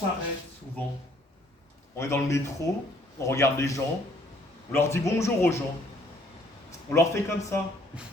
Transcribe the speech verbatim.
s'arrête souvent. On est dans le métro, on regarde les gens, on leur dit bonjour aux gens. On leur fait comme ça.